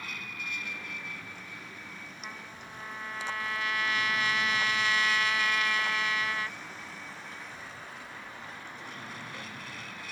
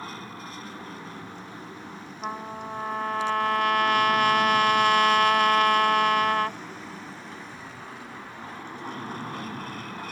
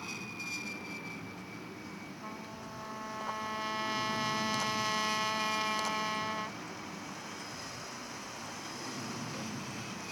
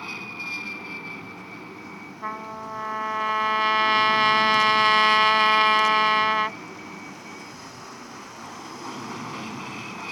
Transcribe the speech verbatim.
(no speech)